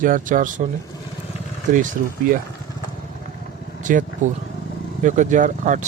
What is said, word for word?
હજાર ચારસો ને ત્રીસ રૂપિયા. જેતપુર એક હજાર આઠસો